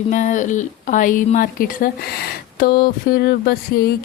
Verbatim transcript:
मैं आई मार्केट से, तो फिर बस यही